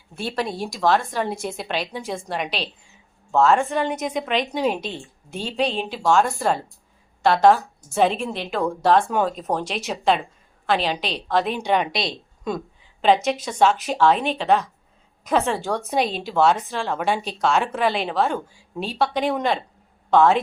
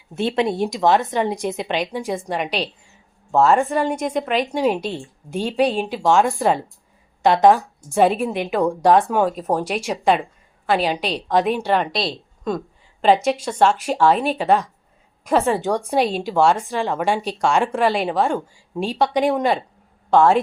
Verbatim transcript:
దీపని ఇంటి వారసురాల్ని చేసే ప్రయత్నం చేస్తున్నారంటే వారసురాల్ని చేసే ప్రయత్నం ఏంటి, దీపే ఇంటి వారసురాలు. తాత జరిగిందేంటో దాసమావకి ఫోన్ చేయి చెప్తాడు అని అంటే, అదేంట్రా అంటే, ప్రత్యక్ష సాక్షి ఆయనే కదా, అసలు జ్యోత్స్న ఈ ఇంటి వారసురాలు అవడానికి కారకురాలైన వారు నీ పక్కనే ఉన్నారు. పారి